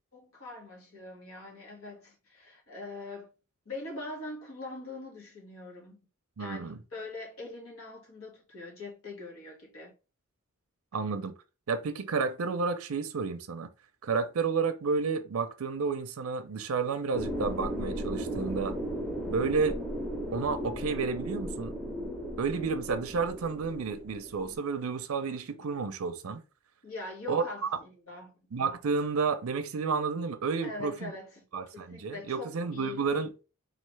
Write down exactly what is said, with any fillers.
Çok karmaşığım yani evet. Ee, Beni bazen kullandığını düşünüyorum. Yani Hmm, böyle elinin altında tutuyor, cepte görüyor gibi. anladım. Ya peki karakter olarak şeyi sorayım sana. Karakter olarak böyle baktığında o insana dışarıdan birazcık daha bakmaya çalıştığında böyle ona okey verebiliyor musun? Öyle biri mesela dışarıda tanıdığın biri, birisi olsa böyle duygusal bir ilişki kurmamış olsan Ya yok o aslında. baktığında demek istediğimi anladın değil mi? Öyle bir Evet profil evet. var sence? Kesinlikle Yoksa çok senin iyi. duyguların